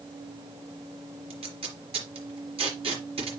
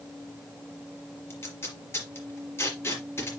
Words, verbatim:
(no speech)